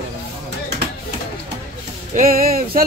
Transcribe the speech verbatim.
ఏ Vishal